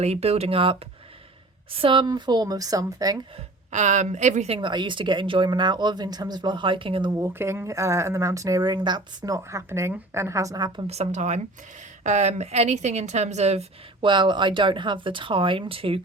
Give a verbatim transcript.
building up some form of something. Um, everything that I used to get enjoyment out of in terms of the hiking and the walking uh, and the mountaineering, that's not happening and hasn't happened for some time. Um, anything in terms of, well, I don't have the time to